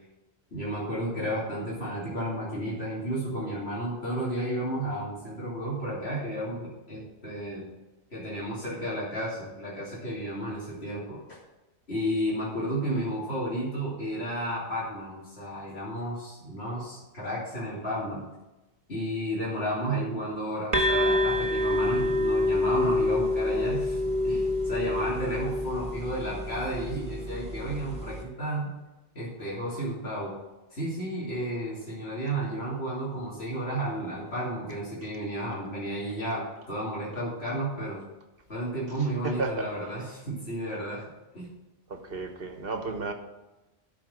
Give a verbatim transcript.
Yo me acuerdo que era bastante fanático a las maquinitas, incluso con mi hermano todos los días íbamos a un centro de juegos por acá que, era un- este, que teníamos cerca de la casa, la casa que vivíamos en ese tiempo. Y me acuerdo que mi juego favorito era Pac-Man, o sea, éramos unos cracks en el Pac-Man y demorábamos ahí jugando horas, o sea, hasta que mi mamá nos, nos llamaba, nos iba a buscar allá. O sea, llamaba al teléfono fijo del arcade y decía que, oigan, por aquí está este, José Gustavo. Sí, sí, eh, señora Diana, llevan jugando como seis horas al, al Pac-Man, que no sé qué, y venía, venía ahí ya toda molesta a buscarnos, pero fueron tiempos muy bonitos, la verdad. Sí, de verdad. Ok, ok. No, pues me da